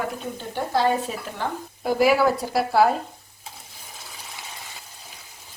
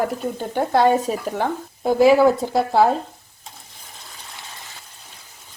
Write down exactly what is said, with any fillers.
வதக்கி விட்டுட்டு காயை சேர்த்துடலாம். இப்போ வேக வச்சிருக்க காய்